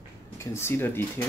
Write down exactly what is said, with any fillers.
You can see the detail.